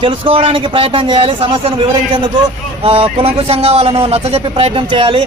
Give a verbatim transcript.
తెలుసుకోవడానికి ప్రయత్నం చేయాలి, సమస్యను వివరించేందుకు కులంకుశంగా వాళ్ళను నచ్చజెప్పి ప్రయత్నం చేయాలి.